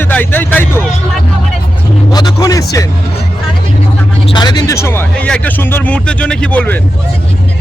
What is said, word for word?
তাই তাই তাই তো কতক্ষণ এসছেন? সাড়ে তিনটের সময়। এই একটা সুন্দর মুহূর্তের জন্য কি বলবেন?